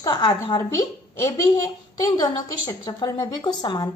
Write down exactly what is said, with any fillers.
का आधार भी A B है, तो इन दोनों के क्षेत्रफल में भी कुछ समानता